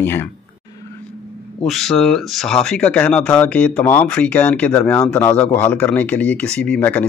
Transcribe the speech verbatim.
हैं। उस सहाफ़ी का कहना था कि तमाम फ़रीक़ैन के दरमियान तनाज़ा को हल करने के लिए किसी भी मैकेनिज़्म